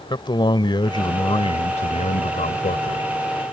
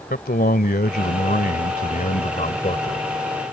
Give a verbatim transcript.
Kept along the edge of the moraine to the end of Mount Bucket.